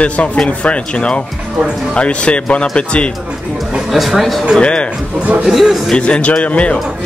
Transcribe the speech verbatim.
Say something in French, you know. How you say bon appetit? That's French? Yeah. It is? It's enjoy your meal.